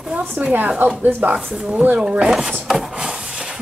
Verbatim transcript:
What else do we have? Oh, this box is a little ripped.